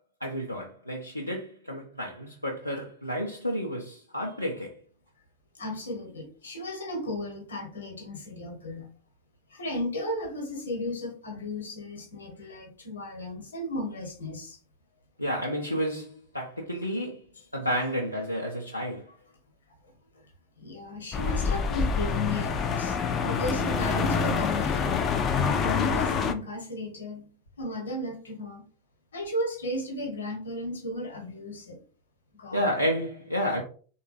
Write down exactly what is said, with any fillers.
I felt odd. Like she did commit crimes, but her life story was heartbreaking. Absolutely. She wasn't a cold, calculating serial killer. Her entire life was a series of abuses, neglect, violence, and homelessness. Yeah, I mean, she was practically abandoned as a, as a child. Yeah, she must have kept lonely hours because her parents were already dead, incarcerated, her mother left her, and she was raised by grandparents who were abusive. God. Yeah, and yeah,